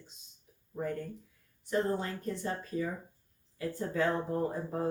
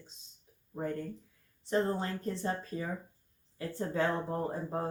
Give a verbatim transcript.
writing. So the link is up here. It's available in both